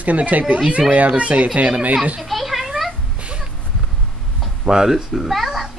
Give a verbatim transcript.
Gonna take the easy way out and say it's animated. Wow, this is